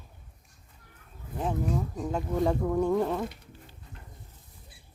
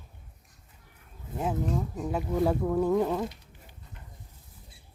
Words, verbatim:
Ayan, oh. Yung lago-lago ninyo, oh.